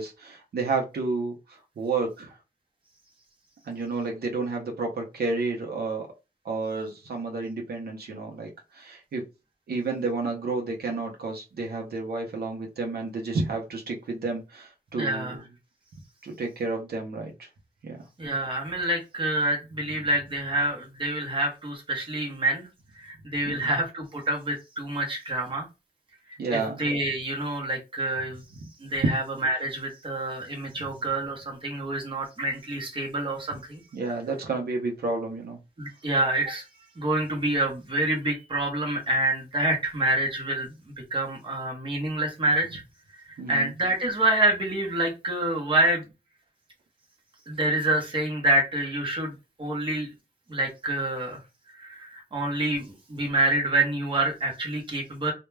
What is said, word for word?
they have to work, and you know like they don't have the proper career or or some other independence, you know like if even they want to grow they cannot because they have their wife along with them and they just have to stick with them Yeah, to to take care of them, right? Yeah. yeah. I mean, like uh, I believe like they have, they will have to, especially men, they will Hmm. have to put up with too much drama if Yeah. they, you know, like uh, if they have a marriage with a immature girl or something who is not mentally stable or something. Yeah, that's gonna be a big problem, you know. Yeah, it's going to be a very big problem, and that marriage will become a meaningless marriage. Hmm. And that is why I believe like uh, why there is a saying that uh, you should only like uh, only be married when you are actually capable